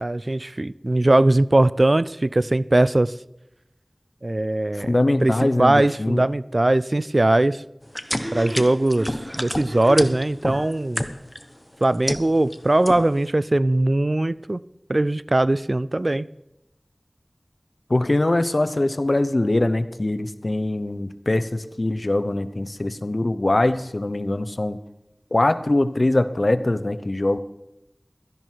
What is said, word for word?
A gente, fi- em jogos importantes, fica sem peças Fundamentais, né, do principais, time. fundamentais, essenciais para jogos decisórios, né? Então, o Flamengo provavelmente vai ser muito prejudicado esse ano também. Porque não é só a seleção brasileira, né, que eles têm peças que eles jogam, né? Tem seleção do Uruguai, se eu não me engano, são quatro ou três atletas, né, que jogam.